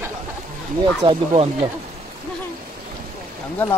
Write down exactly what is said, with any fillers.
ये चाली बांधलं.